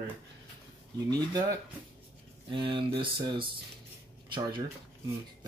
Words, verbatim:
You need that, and this says charger. Mm,